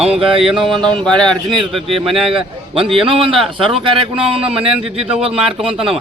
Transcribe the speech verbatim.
ಅವಾಗ ಏನೋ ಒಂದು ಅವ್ನು ಭಾಳ ಅಡಚಣೆ ಇರ್ತೈತಿ ಮನ್ಯಾಗ ಒಂದು ಏನೋ ಒಂದು ಸರ್ವ ಕಾರ್ಯಕ್ಕೂ ಅವ್ನ ಮನೆಯಿಂದ ಇದ್ದಿದ್ದ ಹೋದ್ ಮಾರ್ ತೊಗೊಂತಾನವ